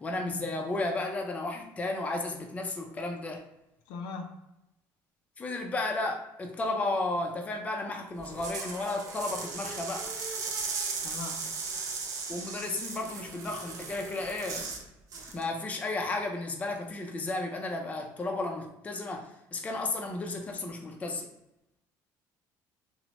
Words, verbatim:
وانا مش زي ابويا بقى، لا ده انا واحد تاني وعايز اثبت نفسي والكلام ده. تمام. فضل بقى لا الطلبه انت فاهم بقى لما احنا كنا صغيرين ولا الطلبه في دماغها بقى. تمام. والمدرسين برضه مش في دماغهم، انت كده كده ايه ما فيش اي حاجه بالنسبه لك، ما فيش التزام، يبقى انا اللي ابقى الطلاب ولا ملتزمه، اذا كان اصلا المدير ذات نفسه مش ملتزم.